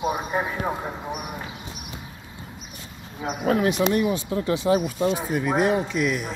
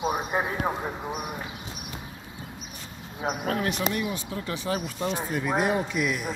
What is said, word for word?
Bueno, mis amigos, espero que les haya gustado este video, que